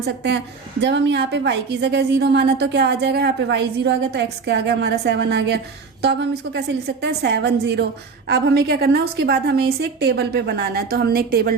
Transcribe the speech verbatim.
सकते हैं। जब हम यहाँ पे y की जगह जीरो माना तो क्या आ जाएगा, यहाँ पे y जीरो आ गया तो x क्या आ गया हमारा सेवन आ गया। तो अब हम इसको कैसे लिख सकते हैं, सेवन जीरो। अब हमें क्या करना है, उसके बाद हमें इसे एक टेबल पे बनाना है। तो हमने एक टेबल